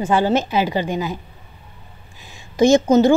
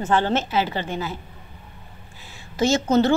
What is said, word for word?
मसालों में ऐड कर देना है। तो ये कुंदरू